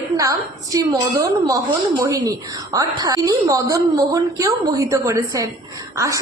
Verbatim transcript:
নাম শ্রী মদন মোহন মোহিনী, অর্থাৎ তিনি মদন মোহনকেও মোহিত করেছেন।